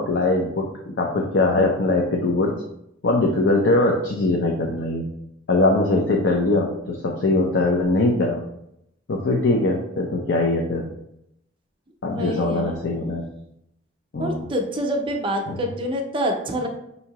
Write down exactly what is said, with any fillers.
lain put dapat ke ayat lain kedua बहुत difficult है और अच्छी चीज़ें नहीं करना है। अगर आपने सही से कर लिया तो सब सही होता है, अगर नहीं करा तो फिर ठीक है, फिर तो क्या ही है, फिर अब जैसा होना है सही होना है। और तुझसे जब भी बात करती हूँ ना इतना अच्छा लगता है।